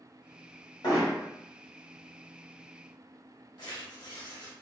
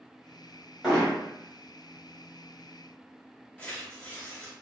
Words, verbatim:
(no speech)